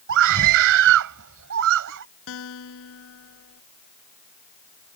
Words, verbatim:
(no speech)